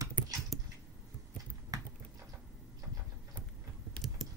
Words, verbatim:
(no speech)